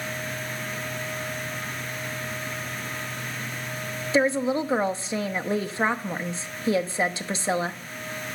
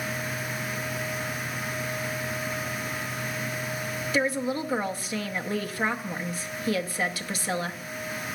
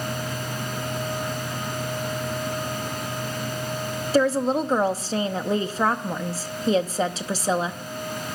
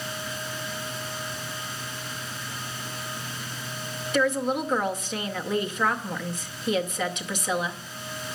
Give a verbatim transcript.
"There is a little girl staying at Lady Throckmorton's," he had said to Priscilla.